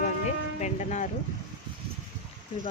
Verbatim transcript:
బెండనారు